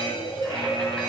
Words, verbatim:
(no speech)